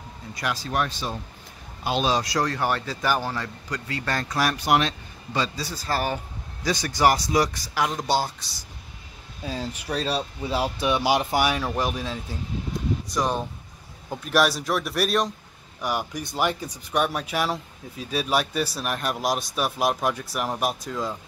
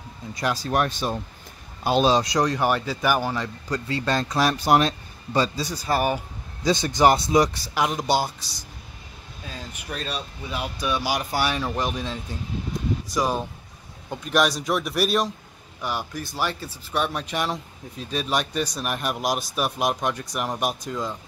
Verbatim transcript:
and chassis wise. So I'll uh, show you how I did that one. I put V-band clamps on it, but this is how this exhaust looks out of the box and straight up without uh, modifying or welding anything. So hope you guys enjoyed the video. Uh, please like and subscribe to my channel if you did like this, and I have a lot of stuff, a lot of projects that I'm about to uh,